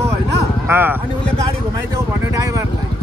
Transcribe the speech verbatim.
हैन अनि उले गाडी घुमाइदेऊ भन्यो ड्राइभरलाई